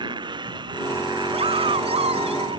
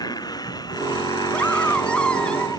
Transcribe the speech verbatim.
(no speech)